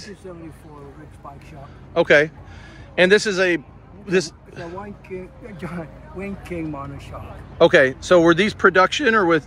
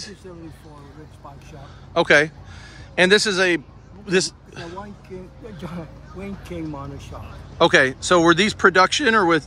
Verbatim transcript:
seventy-four Rick's Bike Shop. Okay, and this is a this. It's a Wayne King, Wayne King mono shock. Okay, so were these production or with